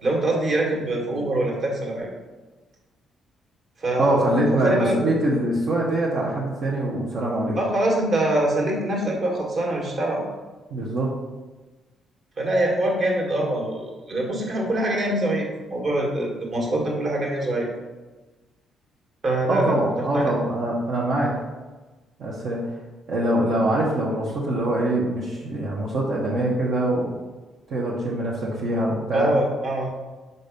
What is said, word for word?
لو انت قصدي راكب في اوبر ولا في تاكسي ولا حاجه. ف اه، خليت بقى خلي بالك. مسؤولية السواقة ديت على حد تاني، وسلام اه عليكم. خلاص انت سلكت نفسك بقى، خلصانه مش تبعك. بالظبط. فلا هي حوار جامد اه. بص كده، كل حاجه ليها ميزه وعيب، موضوع المواصلات ده كل حاجه ميزه وعيب. اه فلا لا طبعا، اه بتختلف. طبعا، انا انا معاك. بس لو لو عارف، لو مواصلات اللي هو ايه، مش يعني مواصلات آدمية كده، وتقدر تشم نفسك فيها وبتاع، اه اه